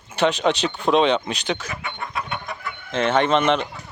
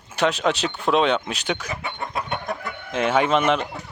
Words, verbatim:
taş açık prova yapmıştık. Ee, hayvanlar